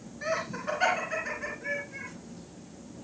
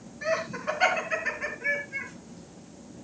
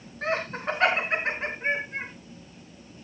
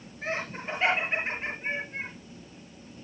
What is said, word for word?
(no speech)